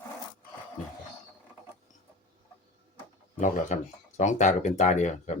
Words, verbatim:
นี่ครับนอกแล้วครับสองตาก็เป็นตาเดียวครับ